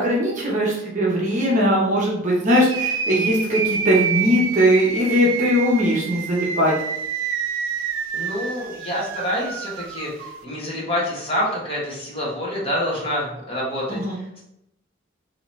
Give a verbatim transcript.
Ограничиваешь себе время, а может быть, знаешь, есть какие-то лимиты, или ты умеешь не залипать? Ну, я стараюсь все-таки не залипать и сам, какая-то сила воли, да, должна работать. Мгм.